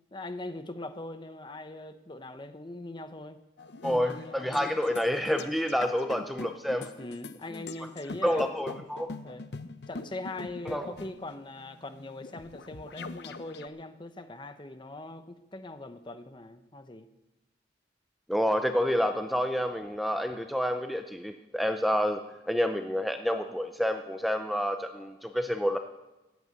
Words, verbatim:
Anh anh thì trung lập thôi, nên mà ai đội nào lên cũng như nhau thôi. Ôi, tại vì hai cái đội này em nghĩ đa số toàn trung lập xem. Ừ, anh anh em thấy đâu lắm rồi. Trận xê hai có khi còn còn nhiều người xem trận xê một đấy, nhưng mà tôi thì anh em cứ xem cả hai, vì nó cũng cách nhau gần một tuần cơ mà, ho gì. Đúng rồi, thế có gì là tuần sau anh em mình, anh cứ cho em cái địa chỉ đi, em anh em mình hẹn nhau một buổi xem cùng xem trận chung kết xê một này.